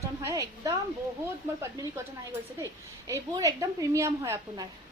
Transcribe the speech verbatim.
cotton হয় একদম বহুত মোৰ পদ্মিনী কটন আহি গৈছে দেই এইবোৰ একদম প্ৰিমিয়াম হয় আপোনাৰ